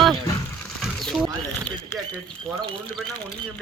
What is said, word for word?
சூ